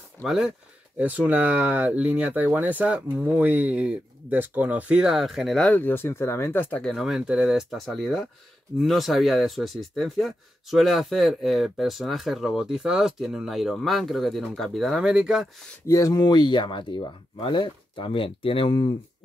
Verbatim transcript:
¿vale? Es una línea taiwanesa muy desconocida en general. Yo sinceramente, hasta que no me enteré de esta salida, no sabía de su existencia. Suele hacer eh, personajes robotizados, tiene un Iron Man, creo que tiene un Capitán América y es muy llamativa, ¿vale? También tiene un,